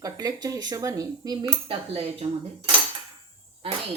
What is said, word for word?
कटलेटच्या हिशोबाने मी मीठ टाकलं याच्यामध्ये आणि